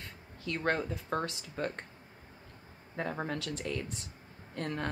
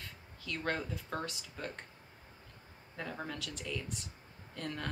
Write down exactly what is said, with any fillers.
He wrote the first book that ever mentions AIDS in uh,